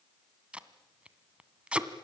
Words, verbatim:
(no speech)